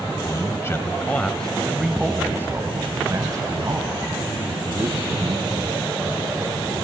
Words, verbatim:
Gently collapse and refold it.